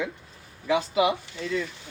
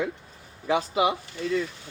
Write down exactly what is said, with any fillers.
গাছটা এই যে